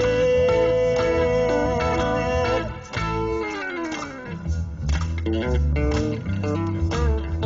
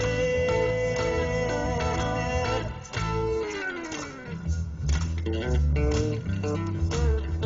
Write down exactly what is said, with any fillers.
(no speech)